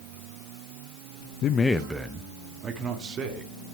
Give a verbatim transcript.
They may have been. I cannot say.